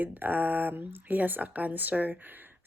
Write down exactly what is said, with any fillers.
um, he has a cancer.